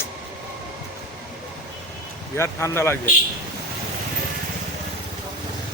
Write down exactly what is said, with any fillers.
বিরাট ঠান্ডা লাগছে।